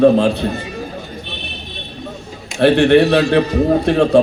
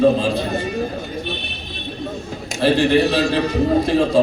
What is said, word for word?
మార్చింది. అయితే ఇదేంటంటే పూర్తిగా